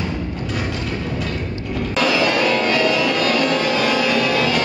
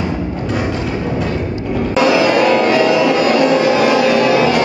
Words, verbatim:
(no speech)